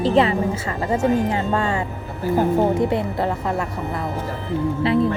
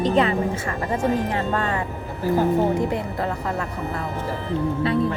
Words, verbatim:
อีกอย่างหนึ่งค่ะแล้วก็จะมีงานวาดของโฟที่เป็นตัวละครหลักของเรานั่งอยู่